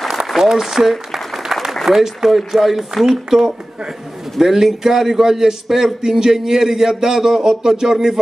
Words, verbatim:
Forse questo è già il frutto dell'incarico agli esperti ingegneri che ha dato otto giorni fa.